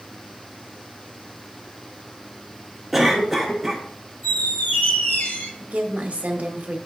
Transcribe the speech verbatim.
Give my send in for